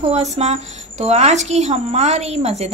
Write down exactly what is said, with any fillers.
हो अस्मा। तो आज की हमारी मज़ेदार